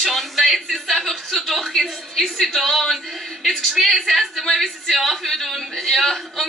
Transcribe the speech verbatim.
schon, weil jetzt ist es einfach so, doch, jetzt ist sie da und jetzt spiele ich das erste Mal, wie sie sich anfühlt und ja. Und